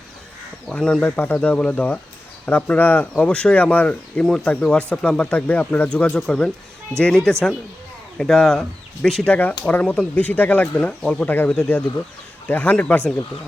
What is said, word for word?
হান্নান ভাই পাঠা দেওয়া বলে দেওয়া। আর আপনারা অবশ্যই আমার ইমো থাকবে, হোয়াটসঅ্যাপ নাম্বার থাকবে, আপনারা যোগাযোগ করবেন। যে নিতে চান এটা বেশি টাকা, অর্ডার মতন বেশি টাকা লাগবে না, অল্প টাকার ভিতরে দেওয়া দিব, তাই হান্ড্রেড পার্সেন্ট কিন্তু